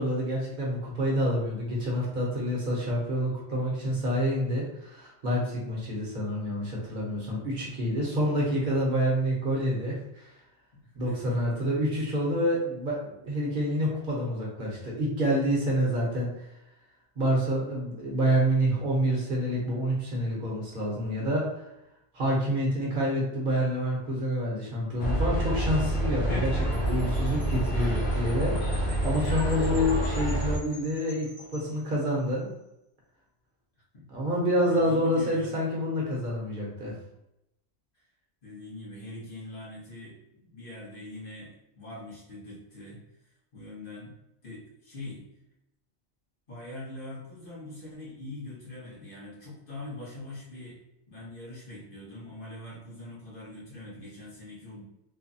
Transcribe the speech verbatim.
Orada gerçekten bu kupayı da alamıyordu. Geçen hafta hatırlıyorsan şampiyonluğu kutlamak için sahaya indi. Leipzig maçıydı sanırım, yanlış hatırlamıyorsam. üç iki idi. Son dakikada Bayern Münih gol yedi. doksan artıda üç üç oldu ve Ba- Harry Kane yine kupadan uzaklaştı. İlk geldiği sene zaten Barça, Bayern Münih on bir senelik, bu on üç senelik olması lazım ya da hakimiyetini kaybetti, Bayer Leverkusen'e verdi şampiyonluğu falan. Çok şanssız bir adam. Gerçekten uyumsuzluk getiriyor ülkelere. Ama sonra bu şey kurabildi, ilk kupasını kazandı. Ama biraz daha Dediğin zorlasaydı gibi sanki bunu da kazanamayacaktı. dediğin gibi Harry Kane laneti bir yerde yine varmış dedirtti. Bu yönden de şey Bayer Leverkusen bu sene iyi götüremedi. Yani çok daha bir başa baş bir ben yarış bekliyordum ama Leverkusen o kadar götüremedi. Geçen seneki o